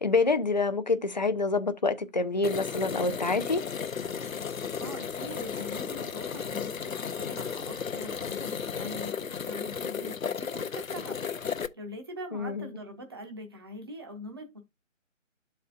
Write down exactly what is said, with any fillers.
البيانات دي بقى ممكن تساعدني أضبط وقت التمرين مثلا أو التعافي. آه أكيد هي البيانات دي بتوضح نسبة الإصابة أكتر وأسباب الألم والتمارين الخفيفة وكل ده بسبب لو لقيتي بقى معدل مم. ضربات قلبك عالي أو نومك